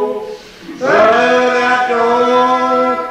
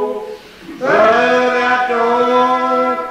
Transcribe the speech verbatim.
But I don't